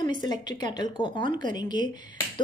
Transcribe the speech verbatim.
हम इस electric kettle को ऑन करेंगे तो